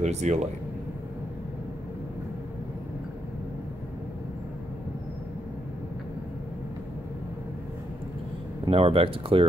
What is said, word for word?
There's the light. And now we're back to clear.